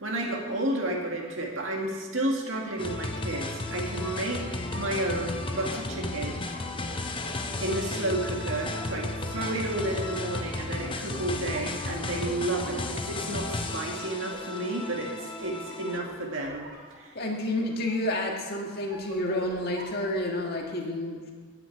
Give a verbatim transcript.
When I got older, I got into it, but I'm still struggling with my kids. I can make my own butter chicken in the slow cooker, so I can throw it all in the morning and let it cook all day, and they love it. It's not spicy enough for me, but it's it's enough for them. And can, do you add something to your own later, you know, like even